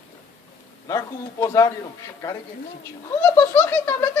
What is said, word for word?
Na chůvu pozad jenom škaredě křičel. Chuvo, poslouchej, tamhle